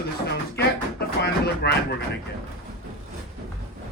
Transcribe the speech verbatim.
the stones get, the finer the grind we're going to get.